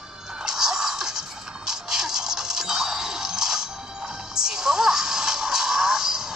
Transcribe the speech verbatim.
起风了。